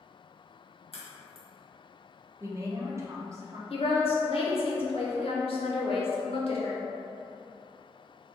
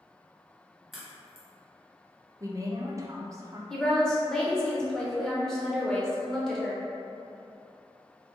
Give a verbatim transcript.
We made our jobs. Uh-huh. He rose, laid his hands playfully on her slender waist, and looked at her.